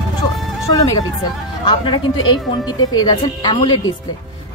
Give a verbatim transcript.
ষোলো মেগাপিক্সেল। আপনারা কিন্তু এই ফোনটিতে পেয়ে যাচ্ছেন অ্যামোলেড ডিসপ্লে।